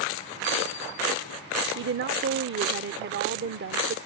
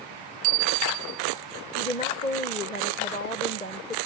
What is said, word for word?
He did not believe that it had all been done successfully.